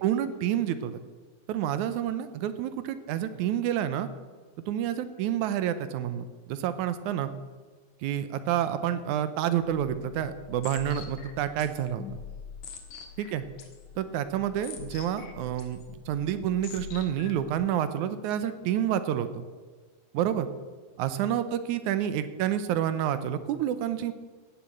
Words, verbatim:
पूर्ण टीम जितवते. तर माझं असं म्हणणं आहे, अगर तुम्ही कुठे ॲज अ टीम गेलाय ना, तर तुम्ही ॲज अ टीम बाहेर या त्याच्यामधनं. जसं आपण असतं ना, की आता आपण अ, ताज हॉटेल बघितलं. त्या भांडण मतलब त्या अटॅक झाला होता. ठीक आहे. तर त्याच्यामध्ये जेव्हा अ, संदीप उन्नीकृष्णननी लोकांना वाचवलं, तर ते ॲज अ टीम वाचवलं होतं. बरोबर? असं नव्हतं की त्यांनी एकट्याने सर्वांना वाचवलं. खूप लोकांची